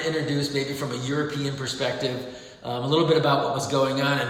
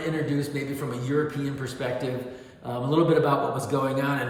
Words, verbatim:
Introduce maybe from a European perspective, um, a little bit about what was going on. And